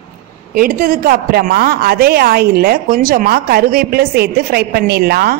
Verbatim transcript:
எடுத்ததுக்கு அப்புறமா அதே ஆயிலில் கொஞ்சமாக கருவேப்பிலை சேர்த்து ஃப்ரை பண்ணிடலாம்.